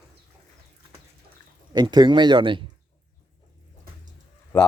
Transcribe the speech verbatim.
เอ็งถึงไหมยอดนี่เหรอ